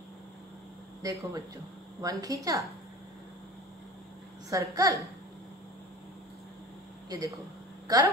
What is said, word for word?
देखो बच्चों, वन खींचा, सर्कल, ये देखो कर्व